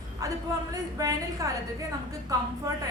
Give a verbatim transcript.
അതിപ്പോൾ നമ്മൾ വേനൽക്കാലത്തൊക്കെ നമുക്ക് കംഫർട്ട്